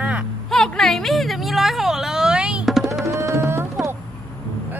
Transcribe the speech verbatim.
หกไหนไม่เห็นจะมีรอยหกเลยเออหกเอ